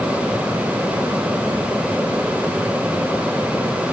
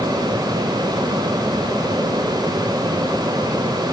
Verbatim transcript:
(no speech)